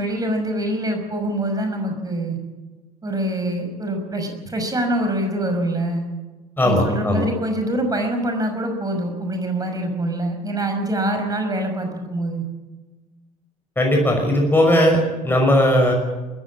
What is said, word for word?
வெளியில வந்து வெளியில போகும்போது தான் நமக்கு ஒரு ஒரு ஃப்ரெஷ் ஃப்ரெஷ்ஷான ஒரு இது வரும்ல. நீங்க ஆமா, சொல்ற ஆமா. மாதிரி கொஞ்சம் தூரம் பயணம் பண்ணா கூட போதும் அப்படிங்கிற மாரி இருக்கும்ல. ஏன்னா ஐந்து, ஆறு நாள் வேலை பார்த்துருக்கும்போது. கண்டிப்பா. இது போக நம்ம